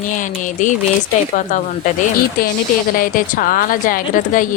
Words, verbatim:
అనేది వేస్ట్ అయిపోతూ ఉంటది. ఈ తేనెటీగలు అయితే చాలా జాగ్రత్తగా